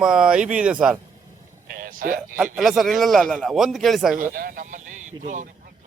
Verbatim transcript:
I B ಇದೆ sir. ಅಲ್ಲ sir, ಇಲ್ಲ ಇಲ್ಲ ಅಲ್ಲ ಒಂದು ಕೇಳಿ ಸರ್,